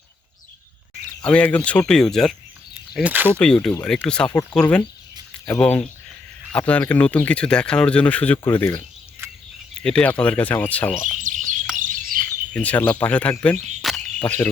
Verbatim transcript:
আমি একজন ছোট ইউজার, একজন ছোট ইউটিউবার, একটু সাপোর্ট করবেন এবং আপনাদেরকে নতুন কিছু দেখানোর জন্য সুযোগ করে দেবেন, এটাই আপনাদের কাছে আমার চাওয়া। ইনশাআল্লাহ পাশে থাকবেন, পাশে